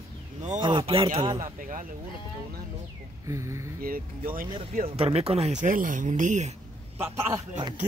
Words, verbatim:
No, a golpeártelo. A pegarle uno, porque uno es loco. Uh-huh. Y yo soy nervioso. Dormí con la Gisela en un día. Patadas.